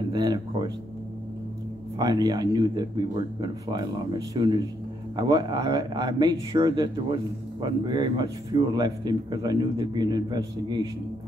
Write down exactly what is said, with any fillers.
And then, of course, finally I knew that we weren't going to fly along. As soon as I, I, I made sure that there wasn't, wasn't very much fuel left in, because I knew there'd be an investigation.